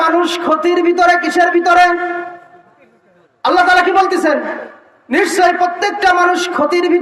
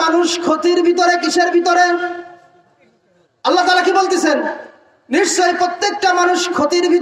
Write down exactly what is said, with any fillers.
মানুষ ক্ষতির ভিতরে, কিসের ভিতরে? আল্লাহ তাআলা কি বলতেছেন? নিশ্চয় প্রত্যেকটা মানুষ ক্ষতির ভিতরে।